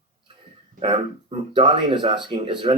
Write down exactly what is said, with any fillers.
Um, Darlene is asking, is there